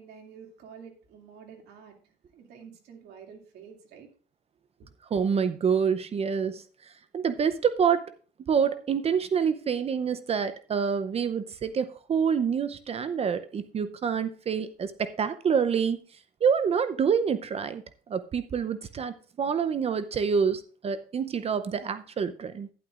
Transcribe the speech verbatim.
And you'd call it modern art. The instant viral fails, right? Oh my gosh, yes. And the best part about intentionally failing is that uh, we would set a whole new standard. If you can't fail uh, spectacularly, you are not doing it right. Uh, people would start following our chaos uh, instead of the actual trend.